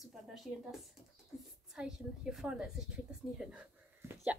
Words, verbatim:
zu bandagieren, dass dieses Zeichen hier vorne ist. Ich kriege das nie hin. Ja.